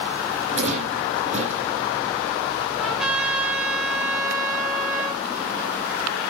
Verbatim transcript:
(no speech)